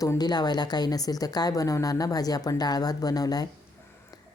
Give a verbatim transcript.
तोंडी लावायला काही नसेल तर काय बनवणार ना भाजी, आपण डाळ भात बनवला आहे.